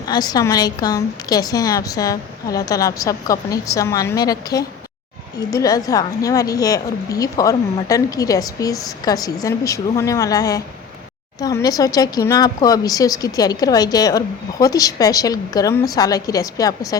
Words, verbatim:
अस्सलाम वालेकुम, कैसे हैं आप सब। अल्लाह ताला आप सबको अपने सामान में रखे। ईद उल अज़हा आने वाली है और बीफ और मटन की रेसिपीज़ का सीज़न भी शुरू होने वाला है, तो हमने सोचा क्यों ना आपको अभी से उसकी तैयारी करवाई जाए और बहुत ही स्पेशल गरम मसाला की रेसिपी आपके साथ